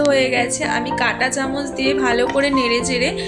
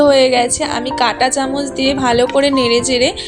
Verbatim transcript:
হয়ে গেছে। আমি কাঁটা চামচ দিয়ে ভালো করে নেড়ে চেড়ে